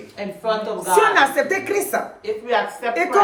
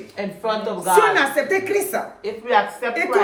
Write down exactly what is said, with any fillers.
In front of God. Si on accepte Christ. If we accept Christ.